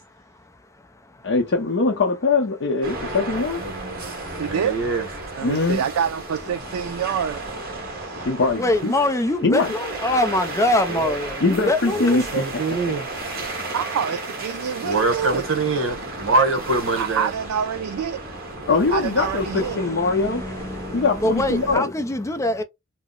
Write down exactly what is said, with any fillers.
Hey, Tevin McMillan caught a pass. Is it second one? He did? Yeah. Mm-hmm. I got him for sixteen yards. He probably, Wait, Mario, you bet? Might. Oh my God, Mario. You bet fifteen? Oh, Mario's coming to the end. Mario put money down. I didn't already hit. Oh, he already got those sixteen, Mario. You got. But wait, yards. How could you do that?